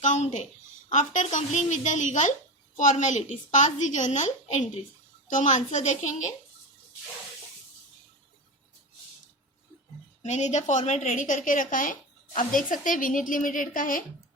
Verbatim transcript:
Count है after complete with the legal formalities pass the journal entries. तो हम answer देखेंगे। मैंने इधर फॉर्मेट रेडी करके रखा है, आप देख सकते हैं विनीत लिमिटेड का है,